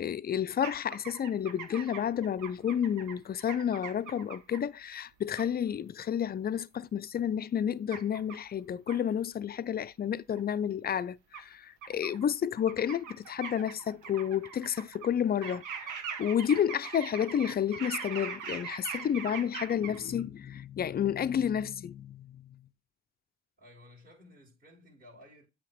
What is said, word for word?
آآ الفرحة أساسًا اللي بتيجي لنا بعد ما بنكون كسرنا رقم أو كده، بتخلّي بتخلّي عندنا ثقة في نفسنا إن إحنا نقدر نعمل حاجة، وكل ما نوصل لحاجة لأ إحنا نقدر نعمل الأعلى. آآ بُص ك هو كإنّك بتتحدى نفسك وبتكسب في كل مرّة، ودي من أحلى الحاجات اللي خلّتني أستمر، يعني حسّيت إنّي باعمل حاجة لنفسي، يعني من أجل نفسي. أيوه، أنا شايف إن الsprinting أو أي